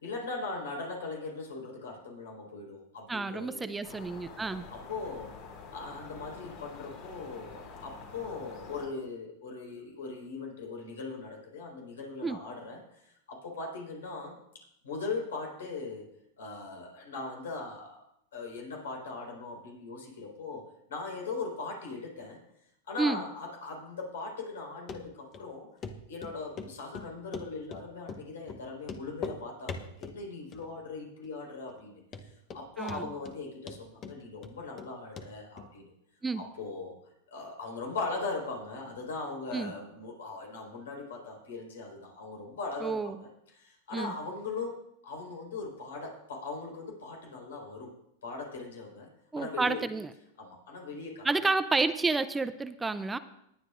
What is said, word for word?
இல்லன்னா நான் நடன கலைஞர்ன்னு சொல்றதுக்கு அர்த்தம் இல்லாம போயிடும். ஆ அப்டின்ற ரொம்ப மாரி சரியா சொன்னீங்க. ஆ. அப்போ அ அந்த மாதிரி பண்றப்போ, அப்போ ஒரு ஒரு ஒரு ஈவென்ட் ஒரு நிகழ்வு நடக்குது. அந்த நிகழ்வுல ம். நான் ஆடுறேன். அப்போ பார்த்தீங்கன்னா, முதல் பாட்டு அ நான் வந்து அ என்ன பாட்டு ஆடணும் அப்டின்னு யோசிக்கிறப்போ, நான் ஏதோ ஒரு பாட்டு எடுத்தேன். ஆனா, ம். அ அந்த பாட்டுக்கு நான் ஆடுனதுக்கு அப்புறம், என்னோட சக நண்பர்கள் எல்லாருமே அன்னைக்கு தான் என் திறமைய முழுமையா பார்த்தாங்க. "என்ன நீ இவ்ளோ ஆடுற, இப்டி ஆடுற" அப்டின்னு. அப்போ ஆ. அவங்க வந்து என்கிட்ட சொன்னாங்க, "நீ ரொம்ப நல்லா ஆடுற" அப்டின்னு. ம். அப்போ அ அவங்க ரொம்ப அழகா இருப்பாங்க. அதுதான் அவங்க ம். மு அ நான் முன்னாடி பார்த்த அப்பியரன்ஸே அதுதான். அவங்க ரொம்ப அழகா ஓ! இருப்பாங்க. ஆனா ம். அவங்களும் அவங்க வந்து ஒரு பாட ப அவங்களுக்கு வந்து பாட்டு நல்லா வரும். பாடத் தெரிஞ்சவங்க. ஓ! ஆனா பாட வெளிய தெரியுங்க. ஆமா. ஆனா வெளிய காட்ட அதுக்காக மாட்டாங்க. பயிற்சி ஏதாச்சும் எடுத்திருக்காங்களா?